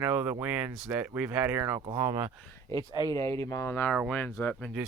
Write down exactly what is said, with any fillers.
know the winds that we've had here in Oklahoma. It's eight eighty mile an hour winds up, and just